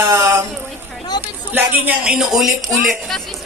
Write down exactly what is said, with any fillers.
Uh, lagi niyang inuulit-ulit